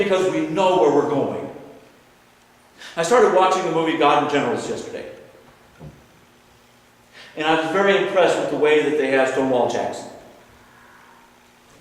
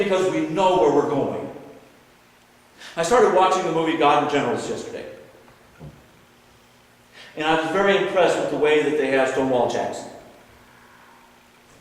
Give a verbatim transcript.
because we know where we're going. I started watching the movie God and Generals yesterday. And I was very impressed with the way that they have Stonewall Jackson.